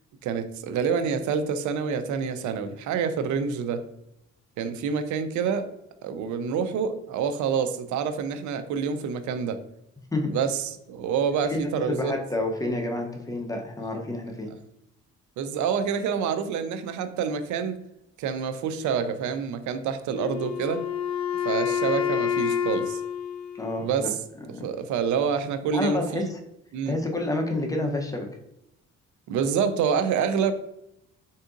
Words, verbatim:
كانت غالبا يا تالتة ثانوي يا تانية ثانوي، حاجة في الرينج ده. كان في مكان كده وبنروحه، هو خلاص اتعرف ان احنا كل يوم في المكان ده، بس وهو بقى فيه مفيش حد بيبقى ترابيزات. حادثة وفين يا جماعة انتوا فين، لا احنا عارفين احنا فين. بس هو كده كده معروف، لان احنا حتى المكان كان ما فيهوش شبكة، فاهم، مكان تحت الارض وكده، فالشبكة ما فيش خالص. اه لا. بس ف- فاللي هو احنا كل سبحان يوم الله، فيه. تحس تحس مم. كل الأماكن اللي كده ما فيهاش شبكة. بالظبط، هو أغ- اغلب